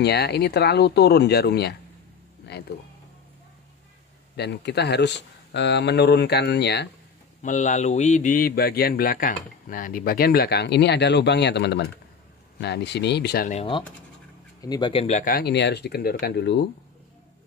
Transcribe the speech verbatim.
ini terlalu turun jarumnya. Nah itu. Dan kita harus e, menurunkannya melalui di bagian belakang. Nah, di bagian belakang ini ada lubangnya, teman-teman. Nah, di sini bisa nengok. Ini bagian belakang, ini harus dikendorkan dulu.